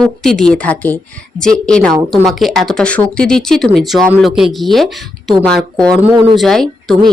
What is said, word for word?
শক্তি দিয়ে থাকে যে এ নাও তোমাকে এতটা শক্তি দিচ্ছি, তুমি যমলোকে গিয়ে তোমার কর্ম অনুযায়ী তুমি